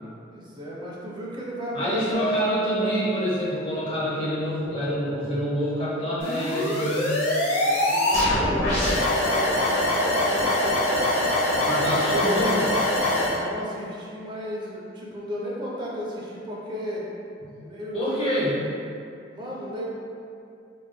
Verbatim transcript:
Isso é, mas tu viu que ele vai Aí eles trocaram aparecer. também, por exemplo, colocaram aquele novo, era o, virou um novo Capitão América. Eu assisti, mas tipo, não deu nem vontade de assistir porque. Por quê? Mano, nem.